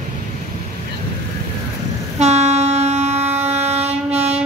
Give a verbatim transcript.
(no speech)